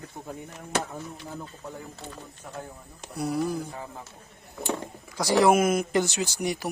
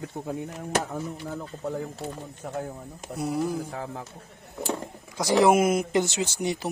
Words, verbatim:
Bit ko kanina yung ano, ano ko pala yung common saka yung ano, kasi mm. kasama ko. Kasi yung kill switch nito